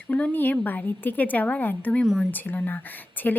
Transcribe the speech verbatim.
গুলো নিয়ে বাড়ির দিকে যাওয়ার একদমই মন ছিল না। ছেলে